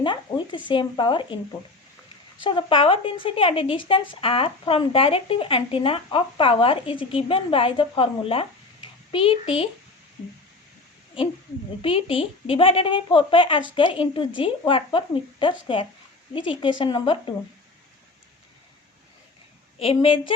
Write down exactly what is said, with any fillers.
with same power input. So the power density at a distance r from directive antenna of power is given by the formula Pt in Pt divided by four pi r square into G watt per meter square is equation number two. A major